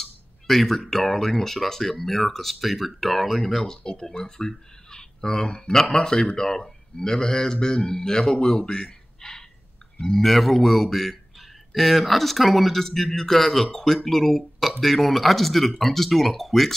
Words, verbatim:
favorite darling, or should I say America's favorite darling, and that was Oprah Winfrey. Um, not my favorite darling. Never has been, never will be. Never will be. And I just kind of want to just give you guys a quick little update on, I just did a, I'm just doing a quick